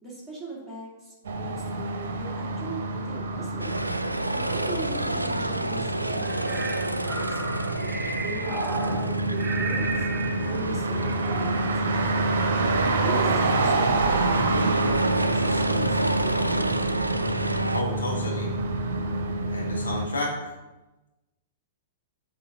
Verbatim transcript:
The special effects makes the movie actually pretty impressive. I think we need to spend hours. We will have to do this on this movie. Oh, totally. And the soundtrack?